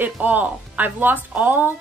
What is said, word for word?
it all. I've lost all